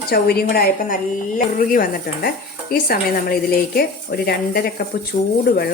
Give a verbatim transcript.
ചൗരിയും കൂടെ ആയപ്പോൾ നല്ല ഉരുകി വന്നിട്ടുണ്ട്. ഈ സമയം നമ്മൾ ഇതിലേക്ക് ഒരു രണ്ടര കപ്പ് ചൂടുവെള്ളം